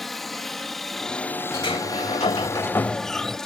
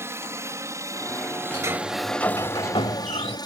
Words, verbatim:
(no speech)